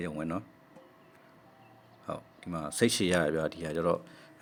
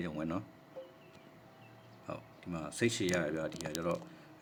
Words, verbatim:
ရုံပဲเนาะဟုတ်ဒီမှာစိတ်ရှည်ရတယ်ဗျာဒီဟာကျတော့